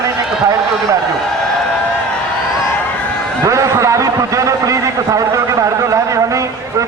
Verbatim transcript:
ਇੱਕ ਸਾਈਡ ਤੋਂ ਬੈਠ ਜਾਓ, ਜਿਹੜੇ ਖਿਡਾਰੀ ਪੁੱਜੇ ਨੇ ਪਲੀਜ਼ ਇੱਕ ਸਾਈਡ ਤੋਂ ਬੈਠ ਜਾਓ। ਲੈ ਜੀ ਹਮੀ